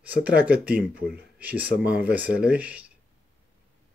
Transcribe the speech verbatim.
Să treacă timpul și să mă înveselești?